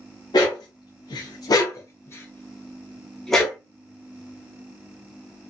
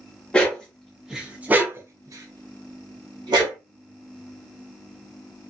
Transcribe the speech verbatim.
(no speech)